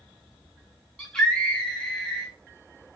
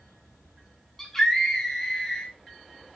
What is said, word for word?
(no speech)